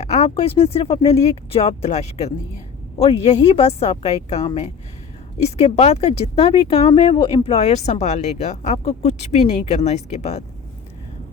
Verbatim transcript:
आपको इसमें सिर्फ अपने लिए एक जॉब तलाश करनी है और यही बस आपका एक काम है। इसके बाद का जितना भी काम है वो एम्प्लॉयर संभाल लेगा, आपको कुछ भी नहीं करना इसके बाद।